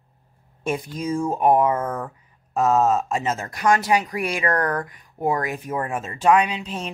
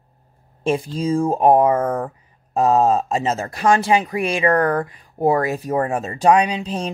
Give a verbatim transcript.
If you are uh, another content creator, or if you're another diamond painter,